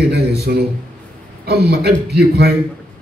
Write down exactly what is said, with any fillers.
na yeso no amma abie kwan